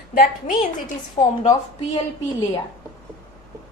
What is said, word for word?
That means it is formed of P L P layer.